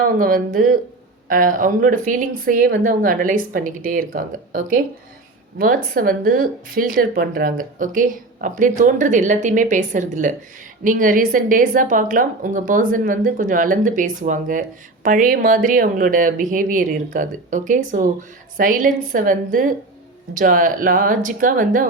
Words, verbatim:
அவங்க வந்து அவங்களோட ஃபீலிங்ஸையே வந்து அவங்க அனலைஸ் பண்ணிக்கிட்டே இருக்காங்க. ஓகே, வேர்ட்ஸை வந்து ஃபில்டர் பண்ணுறாங்க. ஓகே, அப்படியே தோன்றது எல்லாத்தையுமே பேசுறதில்ல. நீங்கள் ரீசெண்ட் டேஸாக பார்க்கலாம், உங்கள் பர்சன் வந்து கொஞ்சம் அளந்து பேசுவாங்க. பழைய மாதிரி அவங்களோட பிஹேவியர் இருக்காது. ஓகே, ஸோ சைலன்ஸை வந்து ஜா லாஜிக்காக வந்து